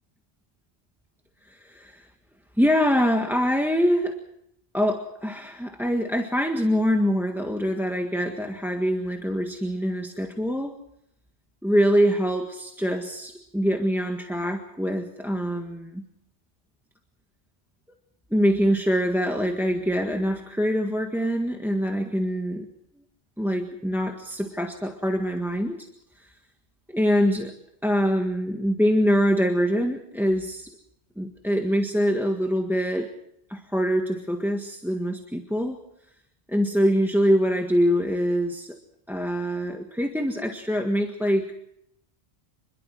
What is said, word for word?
Yeah, I oh, I I find more and more the older that I get that having like a routine and a schedule really helps just get me on track with um making sure that like I get enough creative work in and that I can like not suppress that part of my mind. And um being neurodivergent is it makes it a little bit harder to focus than most people. And so usually what I do is uh create things extra, make like